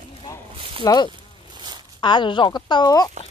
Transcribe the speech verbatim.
lỡ à rồi rò cái tơ